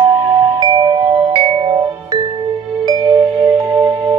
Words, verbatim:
(no speech)